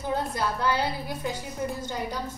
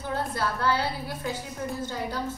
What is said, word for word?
थोड़ा ज़्यादा आया क्योंकि फ्रेशली प्रोड्यूस्ड आइटम्स